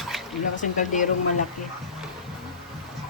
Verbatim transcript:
Wala kasing kalderong malaki.